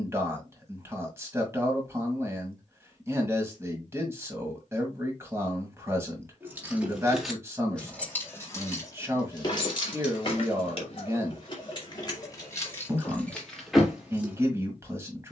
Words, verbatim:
Dot and Tot stepped out upon land, and as they did so every clown present turned a backward somersault and shouted, "Here we are again! Come and give you pleasant